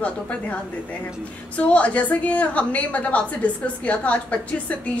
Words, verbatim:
बातों पर ध्यान देते हैं। सो so, जैसा कि हमने मतलब आपसे डिस्कस किया था, आज पच्चीस से तीस